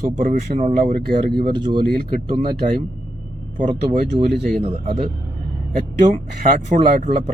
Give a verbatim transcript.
സൂപ്പർവിഷനുള്ള ഒരു care giver ജോലിയിൽ കിട്ടുന്ന ടൈം പുറത്തുപോയി ജോലി ചെയ്യുന്നത്, അത് ഏറ്റവും ഹാർട്ട്ഫുൾ ആയിട്ടുള്ള